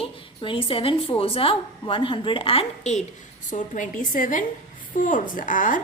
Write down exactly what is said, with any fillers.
twenty-seven fours are one hundred eight. So twenty-seven fours are